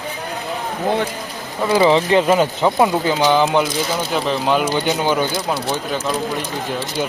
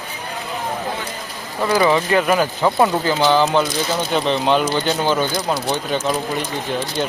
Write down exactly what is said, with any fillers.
મિત્રો અગિયારસો ને છપ્પન રૂપિયામાં આ માલ વેચાણો છે ભાઈ. માલ વજનવાળો છે પણ ભોયતરે કાળું પડી ગયું છે. અગિયાર